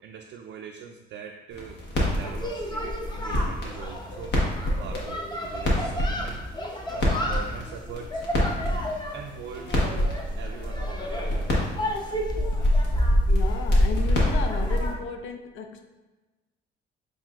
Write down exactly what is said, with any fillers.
industrial violations that uh, have also part of government's efforts and hold everyone accountable. Yeah, and you know the another important